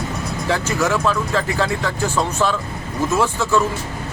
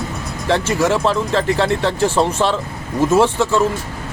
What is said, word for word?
त्यांची घरं पाडून त्या ठिकाणी त्यांचे संसार उद्ध्वस्त करून